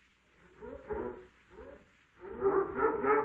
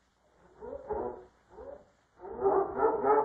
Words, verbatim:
(no speech)